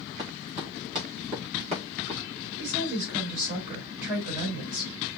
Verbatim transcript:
He says he's come to supper, tripe and onions.